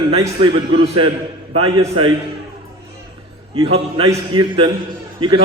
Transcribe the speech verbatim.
nicely what Guru said, by your side. You have nice kirtan. You can